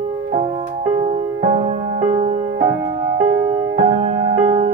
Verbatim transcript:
(no speech)